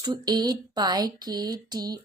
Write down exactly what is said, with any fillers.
to eight pi k t